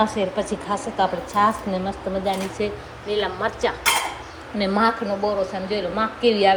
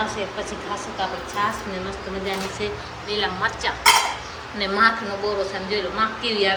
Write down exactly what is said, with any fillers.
share પછી ખાશું તો આપણે છાશ ને મસ્ત મજાની છે લીલા મરચાં અને માખનો બોરો છે જોઈ લો માખ કેવી આવે